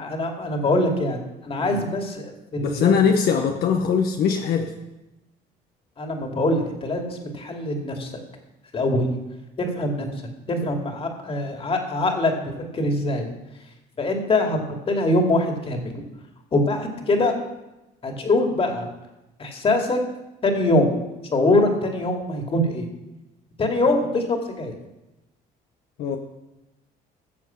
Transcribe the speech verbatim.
انا انا بقول لك يعني انا عايز بس في بس انا الفيلم. نفسي ابطلها خالص، مش عارف. انا ما بقول لك انت لازم تحلل نفسك الاول، تفهم نفسك، تفهم عق- ع- عقلك بيفكر ازاي. فانت هتحط لها يوم واحد كامل، وبعد كده هتشوف بقى احساسك تاني يوم، شعورك تاني يوم هيكون ايه. تاني يوم تشرب سجاير. اه.